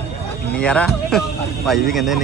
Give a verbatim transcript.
ਨੀਰਾ ਭਾਈ ਵੀ ਕਹਿੰਦੇ